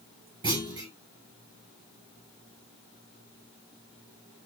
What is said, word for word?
(no speech)